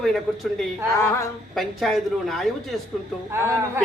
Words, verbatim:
కూర్చుండి పంచాయతీలు న్యాయం చేసుకుంటూ